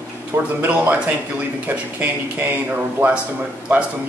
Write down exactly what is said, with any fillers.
Towards the middle of my tank, you'll even catch a candy cane or a blastom- blastom-